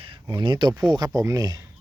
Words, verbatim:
โอ้นี่ตัวผู้ครับผมนี่